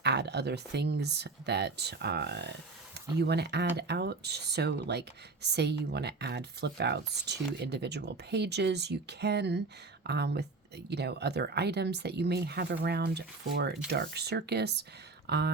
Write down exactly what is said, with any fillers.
add other things that uh, you want to add out. So like say you want to add flip outs to individual pages, you can um, with, you know, other items that you may have around for Dark Circus. Um,